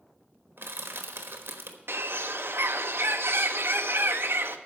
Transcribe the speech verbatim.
(no speech)